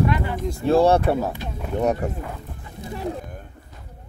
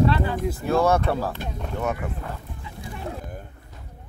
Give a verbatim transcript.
You're welcome, ma'am. You're welcome.